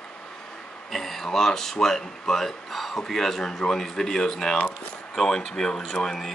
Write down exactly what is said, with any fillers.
and a lot of sweating, but I hope you guys are enjoying these videos now. Going to be able to join the